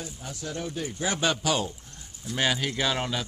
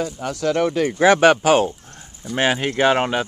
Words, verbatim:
I said, O D, grab that pole. And man, he got on that